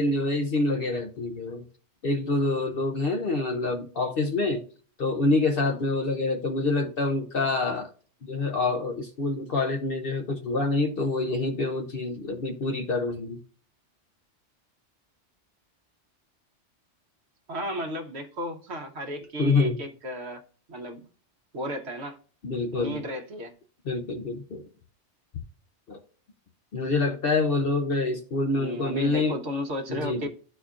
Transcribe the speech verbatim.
जो है इसी में लगे रहते हैं जो है। एक दो लोग हैं मतलब ऑफिस में, तो उन्हीं के साथ में वो लगे रहते हैं। मुझे लगता है उनका जो है और स्कूल कॉलेज में जो है कुछ हुआ नहीं, तो वो यहीं पे वो चीज अपनी पूरी कर रहे हैं। हाँ मतलब देखो, हाँ हर एक की एक हम्म, एक मतलब वो रहता है ना, बिल्कुल नीड रहती है। बिल्कुल बिल्कुल। मुझे लगता है वो लोग स्कूल में उनको हम्म, अभी मिल नहीं। देखो तुम सोच रहे हो जी। कि